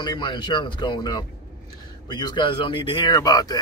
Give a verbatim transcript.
I need my insurance going up. But you guys don't need to hear about that.